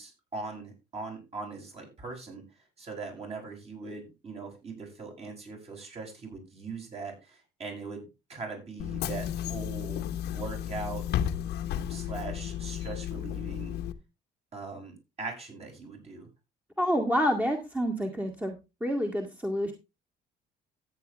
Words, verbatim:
on on on his like person so that whenever he would you know either feel antsy or feel stressed he would use that and it would kind of be that whole workout slash stress relieving um action that he would do. Oh, wow, that sounds like it's a really good solution.